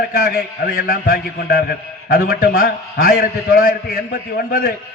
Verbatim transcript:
அதையெல்லாம் தாங்கிக் கொண்டார்கள். அது மட்டுமா ஆயிரத்தி தொள்ளாயிரத்தி எண்பத்தி ஒன்பது